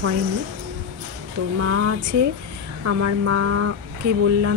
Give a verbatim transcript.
হয়নি। তো মা আছে, আমার মাকে বললাম